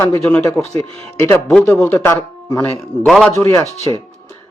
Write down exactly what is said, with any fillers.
জন্য এটা করছি, এটা বলতে বলতে তার মানে গলা জড়িয়ে আসছে।